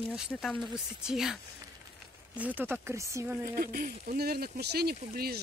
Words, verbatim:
Конечно, там на высоте. Зато так красиво, наверное. Он, наверное, к машине поближе.